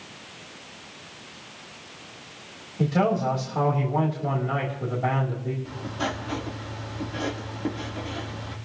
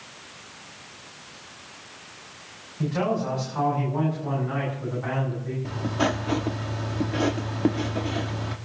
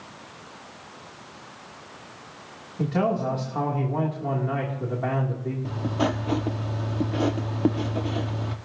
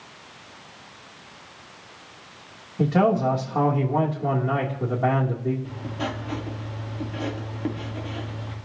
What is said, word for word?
He tells us how he went one night with a band of people.